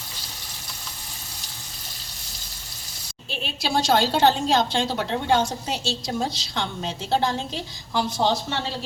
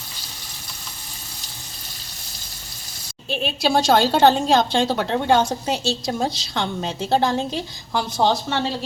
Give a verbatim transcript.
एक चम्मच ऑयल का डालेंगे, आप चाहे तो बटर भी डाल सकते हैं। एक चम्मच हम मैदे का डालेंगे। हम सॉस बनाने लगे